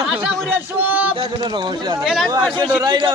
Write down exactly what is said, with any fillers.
আশা করি সব